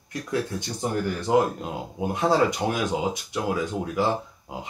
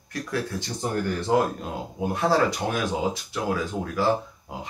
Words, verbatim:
피크의 대칭성에 대해서 어, 어느 하나를 정해서 측정을 해서 우리가 어,